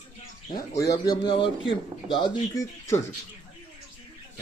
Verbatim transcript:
He? O yamyamlar kim? Daha dünkü çocuk.